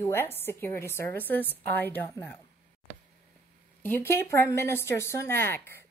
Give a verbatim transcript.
U S security services? I don't know. U K Prime Minister Sunak